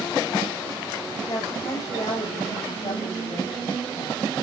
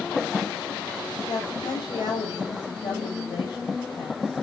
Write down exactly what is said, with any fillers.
Ja, potentially I would be. That would be good.